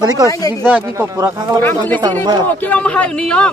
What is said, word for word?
Balik ko sige lagi ko pura ka ka. Ang sini-sini ko, kaya mahayo niyo.